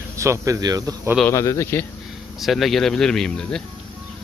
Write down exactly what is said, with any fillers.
sohbet ediyorduk. O da ona dedi ki seninle gelebilir miyim dedi.